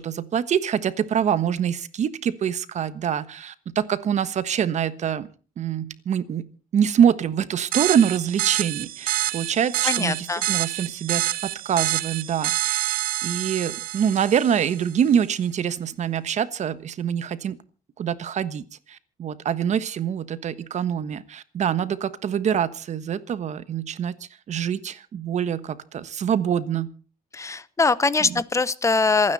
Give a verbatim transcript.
то заплатить, хотя ты права, можно и скидки поискать, да. Но так как у нас вообще на это, м, мы н не смотрим в эту сторону развлечений, получается, что мы Понятно. действительно во всем себе от отказываем, да. И, ну, наверно, и другим не очень интересно с нами общаться, если мы не хотим куда-то ходить. Вот, а виной всему вот эта экономия. Да, надо как-то выбираться из этого и начинать жить более как-то свободно. Да, конечно, Вот. просто